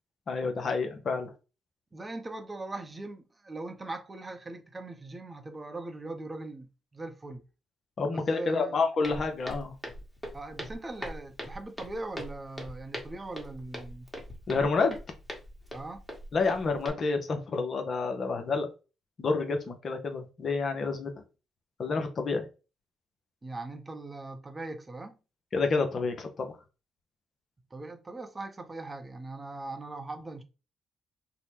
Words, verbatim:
أيوه ده حقيقة فعلًا. زي أنت برضه لو رايح الgym لو أنت معاك كل حاجة تخلّيك تكمّل في الgym هتبقى راجل رياضي وراجل زي الفل. هم بس كده، كده معاهم كل حاجة آه. آه، بس أنت ال بتحب الطبيعي والّا يعني الطبيعي والّا ال الهرمونات؟ آه. لا يا عم هرمونات إيه استغفر الله ده ده بهدلة، تضر جسمك كده، كده، ليه يعني إيه لازمتها؟ خلّينا في الطبيعي. يعني أنت ال الطبيعي يكسب ها؟ كده، كده الطبيعي يكسب طبعًا. الطبيعي الطبيعي الصراحة يكسب في أي حاجة، يعني أنا أنا لو هافضل